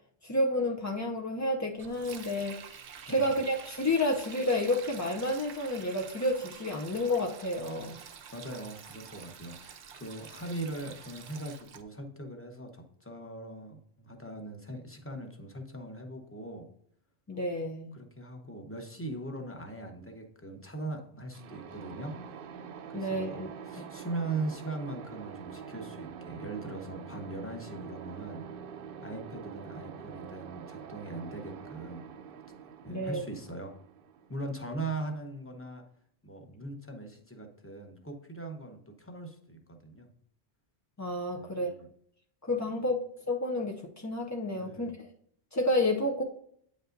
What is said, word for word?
줄여보는 방향으로 해야 되긴 하는데 제가 그냥 줄이라 줄이라 이렇게 말만 해서는 얘가 줄여지지 않는 것 같아요. 맞아요. 그럴 것 같아요. 그 할인을 해가지고 설득을 해서 적절하다는 세, 시간을 좀 설정을 해보고 네. 그렇게 하고 몇 시 이후로는 아예 안 되게끔 차단할 수도 있거든요. 그래서 네. 수면 시간만큼은 좀 지킬 수 있게, 예를 들어서 밤 열한 시 그러면 아이패드든 아이폰이든 작동이 안 되게끔 네. 할 수 있어요. 물론 전화하는 거나 뭐 문자 메시지 같은 꼭 필요한 건 또 켜놓을 수도 있거든요. 아, 그래. 네. 그 방법 써보는 게 좋긴 하겠네요. 네. 근데 제가 얘 보고